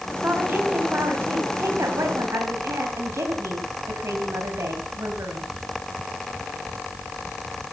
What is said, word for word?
Saw the kids and found a sweet potato right one out of his hand and gave it me, the crazy mother begged, whimpering.